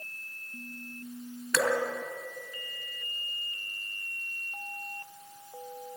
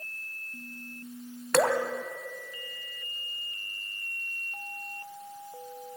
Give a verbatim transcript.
(no speech)